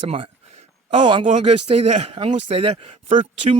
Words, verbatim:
tomorrow. Oh, I'm going to go stay there. I'm going to stay there for two